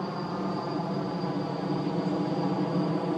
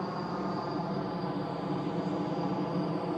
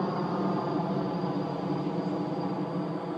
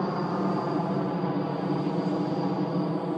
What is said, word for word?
(no speech)